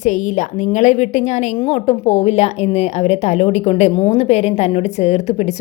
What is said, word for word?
ചെയ്യില്ല, നിങ്ങളെ വിട്ട് ഞാൻ എങ്ങോട്ടും പോവില്ല എന്ന് അവരെ തലോടിക്കൊണ്ട് മൂന്ന് പേരും തന്നോട് ചേർത്ത് പിടിച്ചു